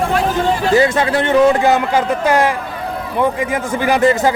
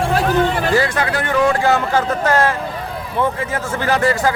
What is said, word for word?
ਦੇਖ ਸਕਦੇ ਹੋ ਜੀ, ਰੋਡ ਜਾਮ ਕਰ ਦਿੱਤਾ ਹੈ। ਮੌਕੇ ਦੀਆਂ ਤਸਵੀਰਾਂ ਦੇਖ ਸਕਦੇ